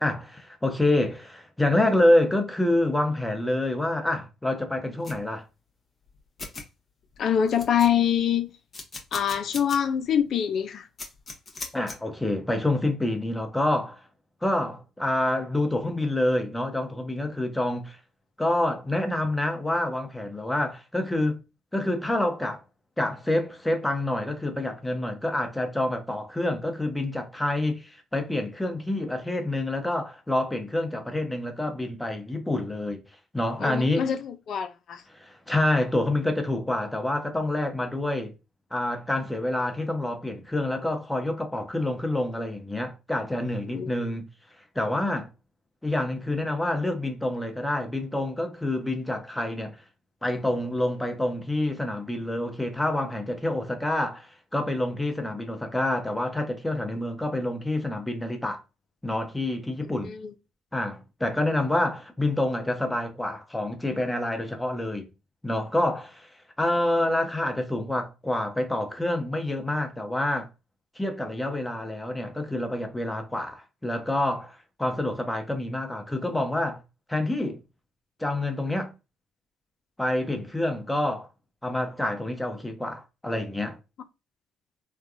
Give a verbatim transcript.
อ่ะโอเคอย่างแรกเลยก็คือวางแผนเลยว่าอ่ะเราจะไปกันช่วงไหนล่ะเออจะไปอ่าช่วงสิ้นปีนี้ค่ะอ่ะโอเคไปช่วงสิ้นปีนี้เราก็ก็อ่าดูตั๋วเครื่องบินเลยเนาะจองตั๋วเครื่องบินก็คือจองก็แนะนำนะว่าวางแผนแบบว่าก็คือก็คือถ้าเรากะกะเซฟเซฟตังค์หน่อยก็คือประหยัดเงินหน่อยก็อาจจะจองแบบต่อเครื่องก็คือบินจากไทยไปเปลี่ยนเครื่องที่ประเทศหนึ่งแล้วก็รอเปลี่ยนเครื่องจากประเทศหนึ่งแล้วก็บินไปญี่ปุ่นเลยเนาะอ๋ออันนี้ มันจะถูกกว่าเหรอคะใช่ตั๋วเครื่องบินก็จะถูกกว่าแต่ว่าก็ต้องแลกมาด้วยอ่าการเสียเวลาที่ต้องรอเปลี่ยนเครื่องแล้วก็คอยยกกระเป๋าขึ้นลงขึ้นลงอะไรอย่างเงี้ยก็อาจจะเหนื่อยนิดนึงแต่ว่าอีกอย่างหนึ่งคือแนะนำว่าเลือกบินตรงเลยก็ได้บินตรงก็คือบินจากไทยเนี่ยไปตรงลงไปตรงที่สนามบินเลยโอเคถ้าวางแผนจะเที่ยวโอซาก้าก็ไปลงที่สนามบินโอซาก้าแต่ว่าถ้าจะเที่ยวแถวในเมืองก็ไปลงที่สนามบินนาริตะเนาะที่ที่ญี่ปุ่นอืมอ่าแต่ก็แนะนำว่าบินตรงอ่ะจะสบายกว่าของ Japan Airlines โดยเฉพาะเลย เนาะก็เอ่อราคาอาจจะสูงกว่ากว่าไปต่อเครื่องไม่เยอะมากแต่ว่าเทียบกับระยะเวลาแล้วเนี่ยก็คือเราประหยัดเวลากว่าแล้วก็ความสะดวกสบายก็มีมากกว่าคือก็มองว่าแทนที่จะเอาเงินตรงเนี้ยไปเปลี่ยนเครื่องก็เอามาจ่ายตรงนี้จะโอเคกว่าอะไรอย่างเงี้ย